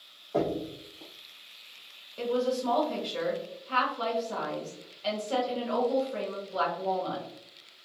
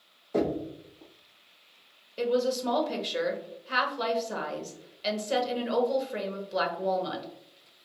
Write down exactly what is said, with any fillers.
It was a small picture, half life-size, and set in an oval frame of black walnut.